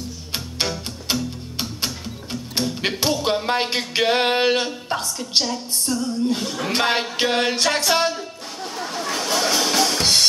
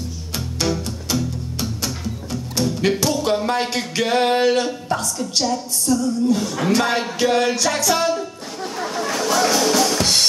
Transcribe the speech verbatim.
Mais pourquoi Mike gueule? Parce que Jackson. Mike gueule Jackson.